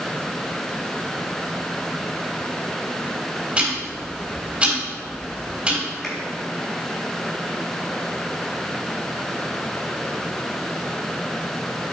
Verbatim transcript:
(no speech)